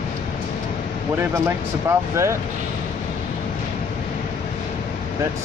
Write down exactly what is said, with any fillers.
whatever link's above that, that's